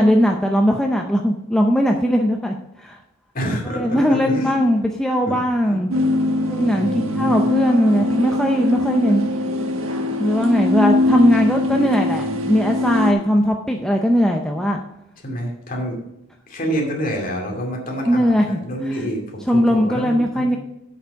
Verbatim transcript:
เล่นหนักแต่เราไม่ค่อยหนักเราเราก็ไม่หนักที่เล่นเท่าไหร่เล่นบ้างเล่นบ้างไปเที่ยวบ้างหนังกินข้าวกับเพื่อนอะไรไม่ค่อยไม่ค่อยเน้นหรือว่าไงเวลาทำงานก็ก็เหนื่อยแหละมีแอสไซน์ทำท็อปิกอะไรก็เหนื่อยแต่ว่าใช่ไหมทำแค่เรียนก็เหนื่อยแล้วเราก็มาต้องมาทำนู่นนี่อีกชมรมก็เลยไม่ค่อย